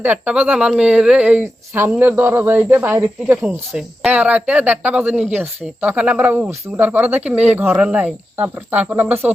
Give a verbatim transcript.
দেড়টা বাজে আমার মেয়ের এই সামনের দরজা বাইরের থেকে খুঁজছে, রাতে দেড়টা বাজে নিয়ে গেছে। তখন আমরা উঠছি, উঠার পরে দেখি মেয়ে ঘরে নাই। তারপর তারপর আমরা